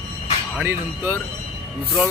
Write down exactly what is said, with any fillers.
आणि नंतर विड्रॉल